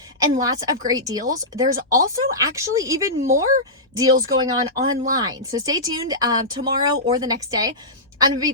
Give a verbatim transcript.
and lots of great deals. There's also actually even more deals going on online. So stay tuned um, tomorrow or the next day. I'm going to be